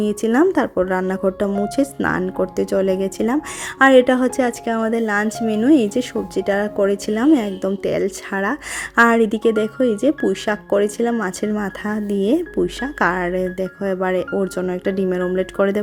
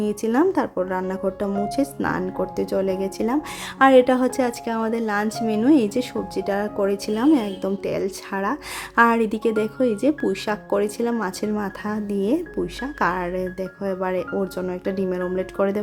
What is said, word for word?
নিয়েছিলাম, তারপর রান্নাঘরটা মুছে স্নান করতে চলে গেছিলাম। আর এটা হচ্ছে আজকে আমাদের লাঞ্চ মেনু। এই যে সবজিটা করেছিলাম একদম তেল ছাড়া। আর এদিকে দেখো এই যে পুঁই শাক করেছিলাম মাছের মাথা দিয়ে পুঁই শাক। আর দেখো এবারে ওর জন্য একটা ডিমের অমলেট করে দেবো।